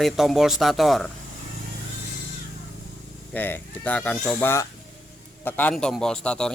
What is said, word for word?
Ini tombol stator. Oke, kita akan coba tekan tombol statornya.